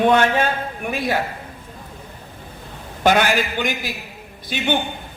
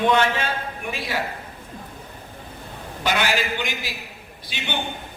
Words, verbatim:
Semuanya melihat para elit politik sibuk